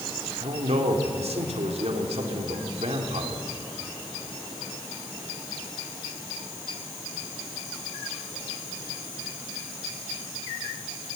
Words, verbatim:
Oh no, Cinto is yelling something about vampires.